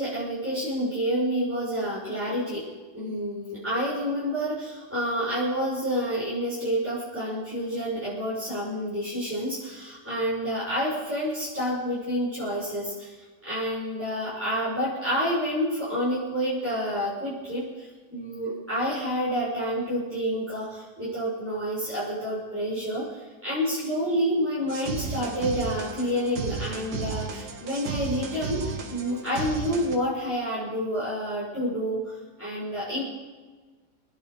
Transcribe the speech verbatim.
A vacation gave me was uh, clarity. Mm, I remember uh, I was uh, in a state of confusion about some decisions, and uh, I felt stuck between choices. And uh, uh, but I went for on a quick uh, quick trip. Mm, I had uh, time to think uh, without noise, uh, without pressure, and slowly my mind started uh, clearing. And uh, when I returned, mm, I knew what I had to, uh, to do, and uh, it